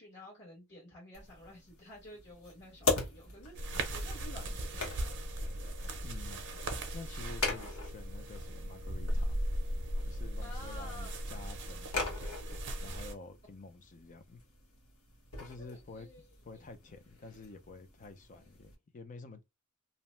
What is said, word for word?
然后可能点塔克亚 Sunrise， 他就会觉得我很像小朋友，可是我那不是小朋友。嗯，那其实可以选那个什么 Margarita， 就是龙舌兰加纯，然后还有柠檬汁这样，就是不会不会太甜，但是也不会太酸，也也没什么